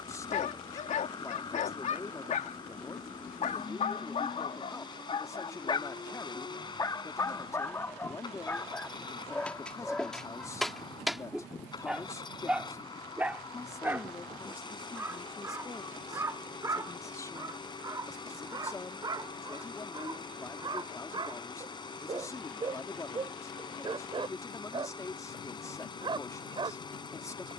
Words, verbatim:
Still, like yesterday, no doubt, the point, the union will be broken up if the section will not carry it, but Hamilton, one day, in front of the President's house, met Thomas Jefferson. My son-in-law comes this evening to his fathers, said Missus Shaw. A specific sum, twenty-one million five hundred thousand dollars, was assumed by the government and distributed among the states in set proportions. It stuck